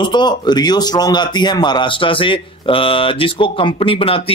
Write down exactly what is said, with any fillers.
दोस्तों रियो स्ट्रॉन्ग आती है महाराष्ट्र से, जिसको कंपनी बनाती